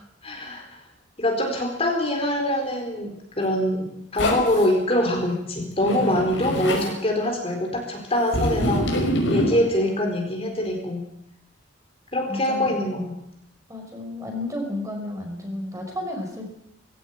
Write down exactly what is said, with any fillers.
이거 좀 적당히 하려는 그런 방법으로 이끌어가고 있지. 너무 많이도 너무 적게도 하지 말고 딱 적당한 선에서 얘기해드릴 건 얘기해드리고 그렇게 맞아. 하고 있는 거. 맞아. 완전 공감해. 완전. 나 처음에 갔을